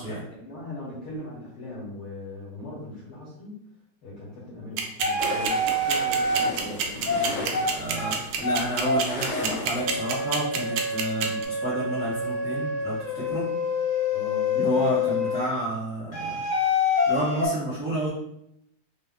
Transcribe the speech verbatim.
يعني. إنما إحنا لو هنتكلم عن أفلام و ومارفل بشكل حصري، آآ كان كابتن أمريكا يعني أكتر لا أنا أول حاجة اتفرجت عليها بصراحة كانت سبايدر مان ألفين واتنين لو تفتكروا، آه، اللي هو كان بتاع اللي هو الممثل المشهور أوي